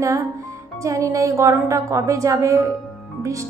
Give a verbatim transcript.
না, জানি না এই গরমটা কবে যাবে। বৃষ্টি